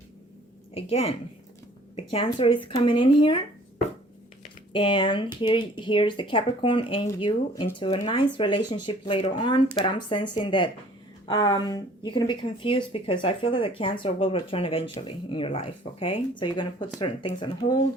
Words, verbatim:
Again, the Cancer is coming in here, and here here's the Capricorn and you into a nice relationship later on. But I'm sensing that um, you're going to be confused because I feel that the Cancer will return eventually in your life, okay? So you're going to put certain things on hold.